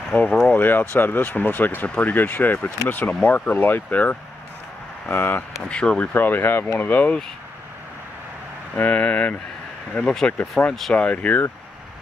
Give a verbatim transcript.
overall, the outside of this one looks like it's in pretty good shape. It's missing a marker light there. Uh, I'm sure we probably have one of those. And it looks like the front side here